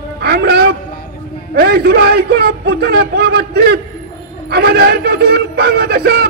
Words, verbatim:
আমরা এই জুলাই গণঅভ্যুত্থানের পরবর্তী আমাদের নতুন বাংলাদেশে